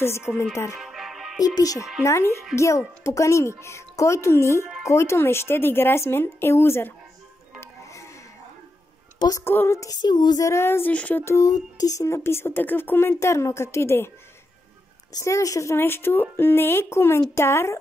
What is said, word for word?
тази коментар. И пише: Нани, Гел, покани ми. Който ни, който не ще да играе с мен, е лузър. По-скоро ти си лузъра, защото ти си написал такъв коментар, но както и да е. Следващото нещо не е коментар,